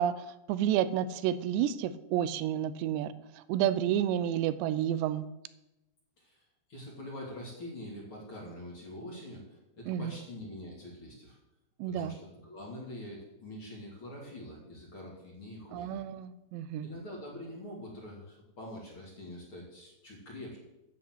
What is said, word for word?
повлиять на цвет листьев осенью, например, удобрениями или поливом? Если поливать растения или подкармливать его осенью, это Мгм. почти не меняет цвет листьев, потому Да. что на главное влияет уменьшение хлорофила из-за коротких дней и холода. А, мгм. Иногда удобрения могут ра- помочь растению стать чуть крепче,